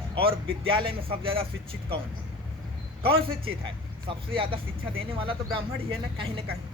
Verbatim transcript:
और विद्यालय में सबसे ज़्यादा शिक्षित कौन है? कौन शिक्षित है? सबसे ज़्यादा शिक्षा देने वाला तो ब्राह्मण ही है ना, कहीं ना कहीं।